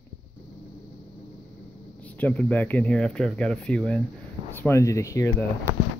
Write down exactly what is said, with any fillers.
Just jumping back in here after I've got a few in. Just wanted you to hear the